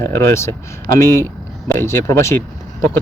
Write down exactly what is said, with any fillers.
রয়েছে। আমি যে প্রবাসী